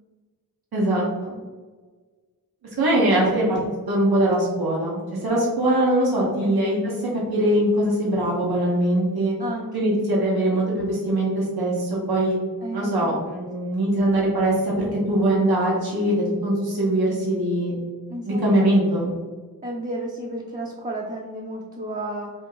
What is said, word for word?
Esatto. Secondo me alla fine parte tutto un po' dalla scuola. Cioè se la scuola, non lo so, ti aiutasse a capire in cosa sei bravo banalmente, tu Anche. inizi ad avere molta più autostima in te stesso, poi non lo Sì. so, mhmm, inizi ad andare in palestra perché tu vuoi andarci ed è tutto un susseguirsi di di Esatto. cambiamento. È vero, sì, perché la scuola tende molto a